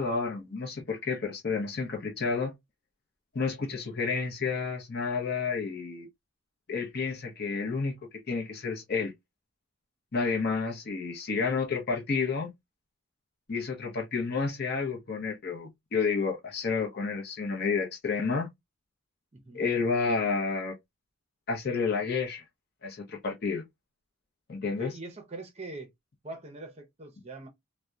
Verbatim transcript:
Ahora, no sé por qué, pero está demasiado encaprichado. No escucha sugerencias, nada, y él piensa que el único que tiene que ser es él, nadie más. Y si gana otro partido y ese otro partido no hace algo con él, pero yo digo, hacer algo con él es una medida extrema, Ujú. él va a hacerle la guerra a ese otro partido. ¿Y ¿Entiendes? eso crees que pueda tener efectos ya ma-